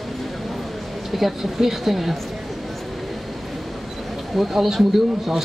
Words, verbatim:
Ik heb verplichtingen. Hoe ik alles moet doen, zoals